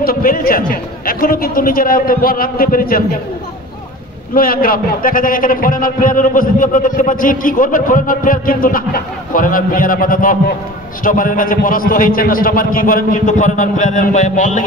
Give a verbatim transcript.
তো পেরেছেন, এখনো কিন্তু নিজেরা বল রাখতে পেরেছেন। নয়া গ্রাম দেখা যায় এখানে ফরেনার প্লেয়ারের উপস্থিতি আমরা দেখতে পাচ্ছি। কি করবেন ফরেনার প্লেয়ার, কিন্তু না, ফরেনার প্লেয়ার আপাতত স্টপারের কাছে পরাস্ত হয়েছেন। স্টপার কি করেন, কিন্তু ফরেনার প্লেয়ারের বল